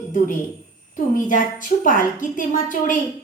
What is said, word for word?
দূরে। তুমি যাচ্ছ পালকিতে মা চড়ে,